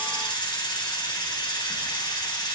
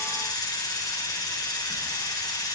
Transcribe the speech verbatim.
(no speech)